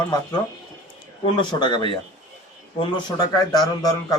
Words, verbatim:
মাত্র পনেরোশো টাকা ভাইয়া, পনেরোশো টাকায় দারুণ দারুণ